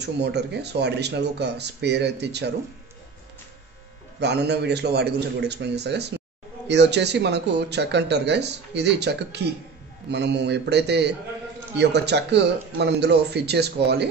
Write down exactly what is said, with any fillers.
మోటార్కి. So అడిషనల్గా ఒక spare అయితే ఇచ్చారు. రానున్న వీడియోస్లో వాటి గురించి కూడా ఎక్స్ప్లెయిన్ చేస్తారు గైస్. ఇది వచ్చేసి మనకు చక్ అంటారు గైస్. ఇది చక్ కీ. మనము ఎప్పుడైతే ఈ యొక్క చక్ మనం ఇందులో ఫిట్ చేసుకోవాలి.